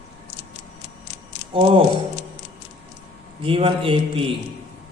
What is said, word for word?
of given A P